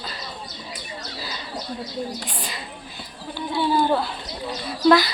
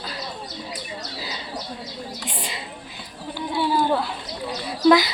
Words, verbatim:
ಬಾ